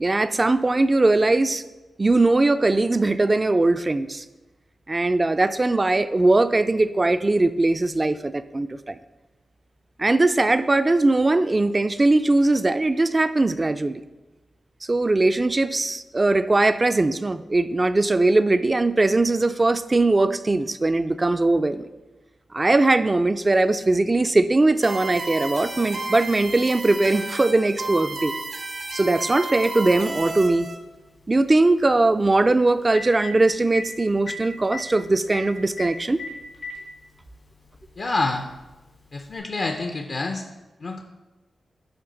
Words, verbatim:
You know, at some point you realize you know your colleagues better than your old friends. And uh, that's when why work, I think, it quietly replaces life at that point of time. And the sad part is no one intentionally chooses that, it just happens gradually. So relationships uh, require presence, no, it not just availability, and presence is the first thing work steals when it becomes overwhelming. I have had moments where I was physically sitting with someone I care about, men- but mentally I'm preparing for the next work day. So that's not fair to them or to me. Do you think uh, modern work culture underestimates the emotional cost of this kind of disconnection? Yeah, definitely. I think it has. You know,